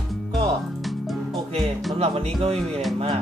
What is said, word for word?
ก็โอเคสำหรับวันนี้ก็ไม่มีอะไรมาก